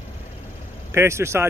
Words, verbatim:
Pace yourself.